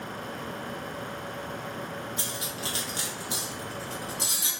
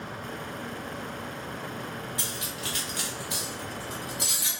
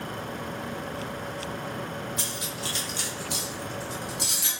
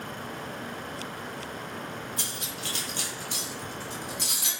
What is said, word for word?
(no speech)